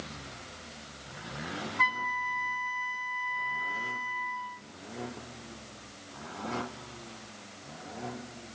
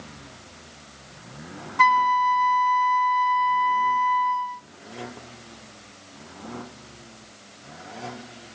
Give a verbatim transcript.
(no speech)